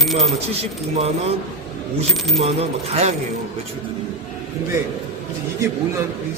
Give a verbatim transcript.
백만 원, 칠십구만 원, 오십구만 원 뭐 다양해요 매출들이. 근데 이제 이게 뭐냐